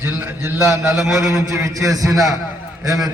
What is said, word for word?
జిల్లా జిల్లా నలుమూల నుంచి విచ్చేసిన